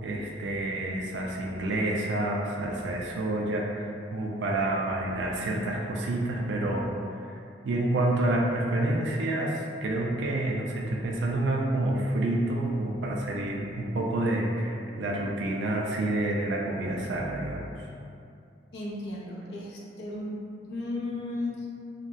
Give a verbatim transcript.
este, salsa inglesa, salsa de soya, como para marinar ciertas cositas, pero y en cuanto a las preferencias, creo que, no sé, estoy pensando en algo como frito, como para salir un poco de la rutina así de, de la comida sana, digamos. Entiendo. Este, mm,